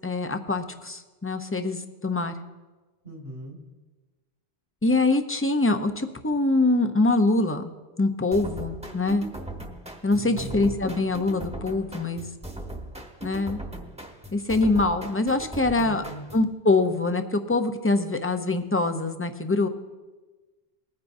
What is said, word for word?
eh, aquáticos, né, os seres do mar. Uhum. E aí tinha o tipo um uma lula, um polvo, né, eu não sei diferenciar bem a lula do polvo, mas, né, esse animal, mas eu acho que era um polvo, né, porque o polvo que tem as ve as ventosas, né, que grudam.